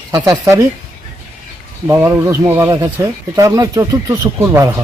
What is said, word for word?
সাতাশ তারিখ বাবার উরুস মোবারক আছে। এটা আপনার চতুর্থ শুক্রবার হয়।